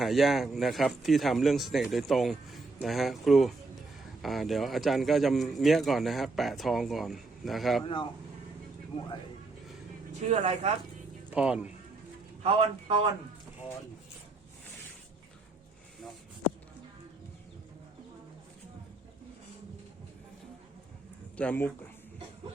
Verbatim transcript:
หายากนะครับที่ทำเรื่องเสน่ห์โดยตรงนะฮะครูอ่าเดี๋ยวอาจารย์ก็จะเนี้ยก่อนนะฮะแปะทองก่อนนะครับชื่ออะไรครับพรพรพรพรจามุก